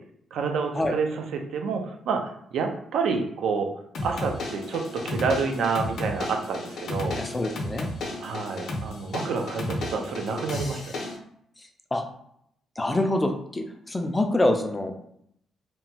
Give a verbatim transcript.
体を疲はい。れさせても、まあ、やっぱりこう、朝ってちょっと気だるいなみたいなあったんですけど、いや、そうですね。はい、あの、枕を変えた途端それなくなりましたね。あ、なるほど。けその枕をその、